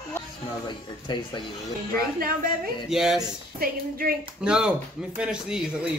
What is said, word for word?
Smells like, or tastes like you. Drink now, baby? Yes. Taking the drink. No, let me finish these at least.